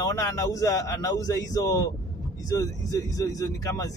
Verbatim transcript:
naona anauza anauza hizo hizo hizo hizo ni kama